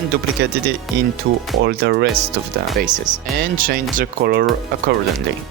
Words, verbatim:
duplicate it into all the rest of the faces and change the color accordingly.